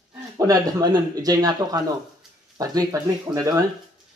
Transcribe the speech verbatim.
Kung nadamanan, ijay nga to kano, padli, padli, kung nadamanan,